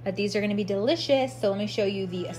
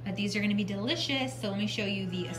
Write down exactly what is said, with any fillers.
But these are gonna be delicious, so let me show you the